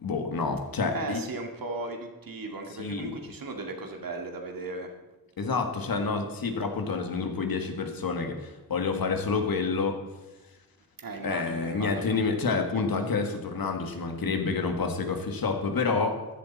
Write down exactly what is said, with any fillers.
boh, no, cioè... Eh sì, è un po' riduttivo, anche perché Sì, comunque ci sono delle cose belle da vedere. esatto, cioè no, sì, però appunto quando sono un gruppo di dieci persone che vogliono fare solo quello, Eh, immagino, eh, niente, immagino. quindi, cioè appunto anche adesso tornando ci mancherebbe che non possa i coffee shop, però